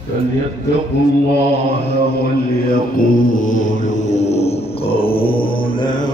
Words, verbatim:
فليتقوا الله وليقولوا قولا